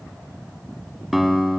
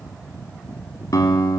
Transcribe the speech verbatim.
(no speech)